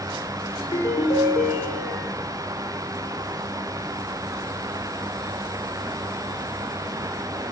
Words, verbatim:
(no speech)